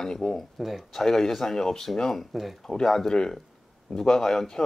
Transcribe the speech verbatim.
아니고 네. 자기가 이제 산 일 없으면 네. 우리 아들을 누가 과연 케어